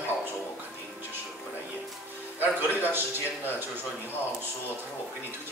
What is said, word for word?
号说我肯定就是回来演，但是隔了一段时间呢，就是说宁浩说，他说我给你推荐。